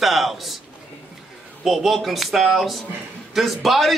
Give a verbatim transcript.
Styles. Well, welcome, Styles. This body